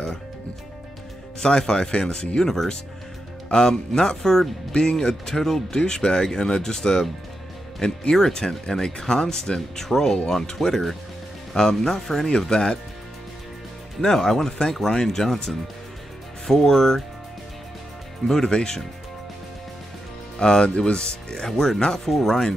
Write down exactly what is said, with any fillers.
uh, sci-fi fantasy universe. Um, not for being a total douchebag and a, just a an irritant and a constant troll on Twitter. Um, not for any of that. No, I want to thank Rian Johnson for motivation. Uh, it was, were it not for Rian